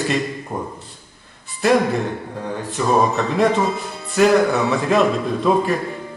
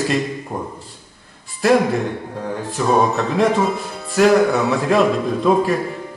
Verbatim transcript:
корпус. Стенди цього кабінету – це матеріал для підготовки